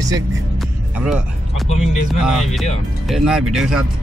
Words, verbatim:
हाम्रो अपकमिङ डेजमा नयाँ भिडियो नयाँ भिडियोको साथ